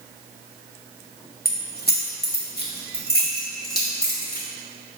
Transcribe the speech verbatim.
(no speech)